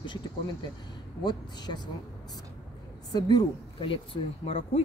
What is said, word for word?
пишите комменты. Вот сейчас вам соберу коллекцию маракуй.